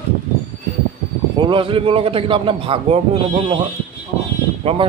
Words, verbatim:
সৰু ল'ৰা ছোৱালীবিলাকৰ থাকিলে আপোনাৰ ভাগৰটো অনুভৱ নহয় গম পাইছে।